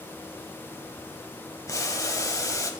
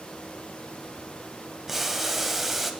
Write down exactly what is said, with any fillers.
(no speech)